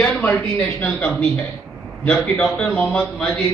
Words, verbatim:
multinational company है, जबकि doctor Mohammad मजीद